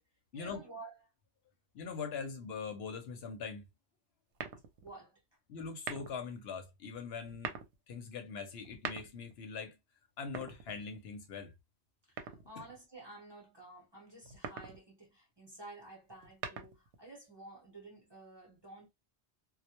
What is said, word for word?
You know, you know what else b- bothers me sometimes? What? You look so calm in class. Even when things get messy, it makes me feel like I'm not handling things well. Honestly, I'm not calm. I'm just hiding it inside. I panic too. I just want didn't uh, don't